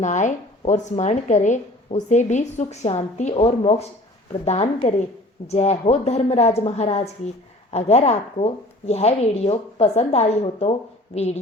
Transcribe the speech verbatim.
सुनाए और स्मरण करे उसे भी सुख शांति और मोक्ष प्रदान करे। जय हो धर्मराज महाराज की। अगर आपको यह वीडियो पसंद आई हो तो वीडियो